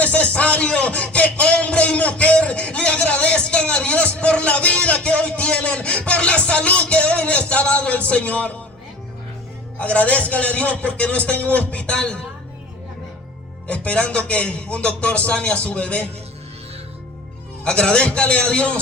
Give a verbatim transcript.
necesario que hombre y mujer le agradezcan a Dios por la vida que hoy tienen, por la salud que hoy les ha dado el Señor. Agradezcale a Dios porque no está en un hospital esperando que un doctor sane a su bebé. Agradézcale a Dios